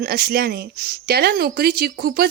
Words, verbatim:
असल्याने त्याला नोकरीची खूपच